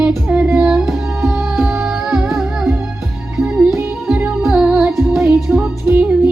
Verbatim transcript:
ชราท่านเลี้ยงเรามาช่วยชุบชีวิต